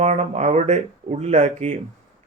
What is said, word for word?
പ്രമാണം അവരുടെ ഉള്ളിലാക്കി